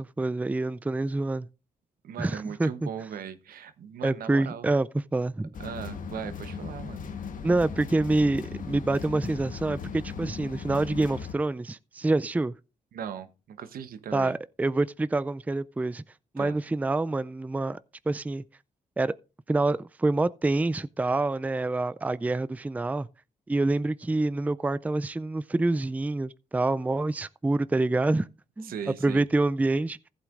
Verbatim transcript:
Foi, velho, eu não tô nem zoando. Mano, é muito bom, velho. É Mano, na por moral. ah, pode falar. Ah, vai, pode falar, mano. Não, é porque me, me bateu uma sensação, é porque, tipo assim, no final de Game of Thrones, você já assistiu? Não, nunca assisti Tá, também. eu vou te explicar como que é depois. Mas no Tá. final, mano, numa, tipo assim, era, o final foi mó tenso e tal, né, a, a guerra do final. E eu lembro que no meu quarto tava assistindo no friozinho e tal, mó escuro, tá ligado? Sei, sei. Aproveitei o ambiente.